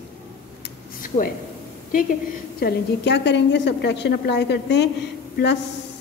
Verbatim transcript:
Square. ठीक है, चलें जी क्या करेंगे, सब्ट्रैक्शन अप्लाई करते हैं। प्लस